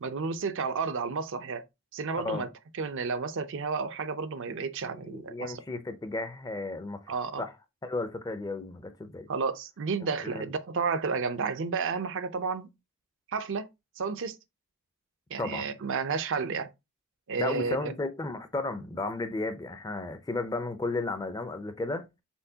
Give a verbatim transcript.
ما تقول بصير على الارض على المسرح يعني، بس انا برضو ما اه، نتحكم ان لو مثلا في هواء او حاجه برضو ما يبعدش عن المسرح. يمشي في اتجاه آه، المسرح، اه اه. صح. حلوة الفكرة دي أوي، ما جاتش في بالي. خلاص دي الدخله، آه، الدخله طبعا هتبقى جامده. عايزين بقى اهم حاجه طبعا، حفله ساوند سيستم، يعني طبعا. ما لهاش حل يعني. لا، وساوند آه، سيستم محترم، ده عمرو دياب يعني. احنا سيبك بقى من كل اللي عملناه قبل كده.